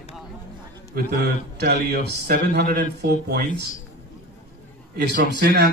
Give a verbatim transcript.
with a tally of seven hundred four points is from Saint Anthony.